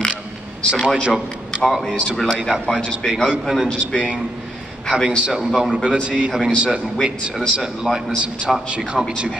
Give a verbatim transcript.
Um, so my job partly is to relay that by just being open and just being, having a certain vulnerability, having a certain wit and a certain lightness of touch. It can't be too